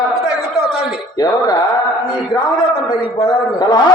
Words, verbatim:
ఎవరా ఈ గ్రామంలో ఈ పదార్థం